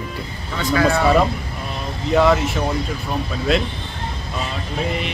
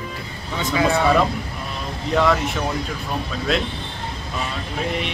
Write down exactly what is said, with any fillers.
Namaskaram. Uh, we are Isha Volunteer from Panvel. Uh, today